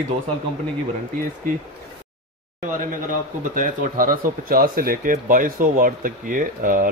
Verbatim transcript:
दो साल कंपनी की वारंटी है इसकी। के बारे में अगर आपको बताएं तो अठारह सौ पचास से लेके बाईस सौ वाट तक ये